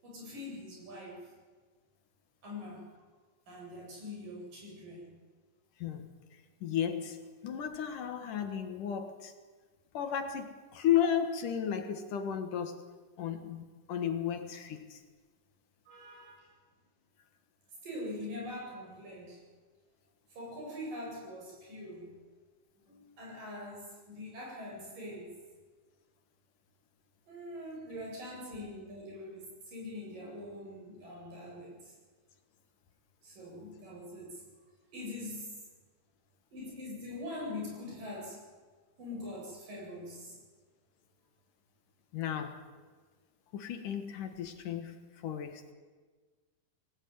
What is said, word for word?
but to feed his wife, Amram, and their two young children. Yet, no matter how hard he worked, poverty clung to him like a stubborn dust on, on a wet feet. Still, he never complained, for Kofi heart was pure. And as the Akan says, mm, they were chanting, uh, they were singing in their own um, dialect. So that was it. It is it is the one with good heart whom God favors. Now, Kofi entered the strange forest